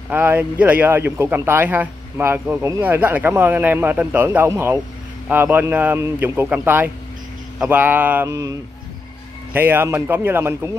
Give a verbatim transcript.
à, với lại uh, dụng cụ cầm tay ha. Mà cũng rất là cảm ơn anh em tin tưởng đã ủng hộ uh, bên uh, dụng cụ cầm tay. Và thì uh, mình cũng như là mình cũng